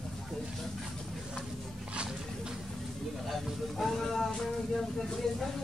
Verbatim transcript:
Ah,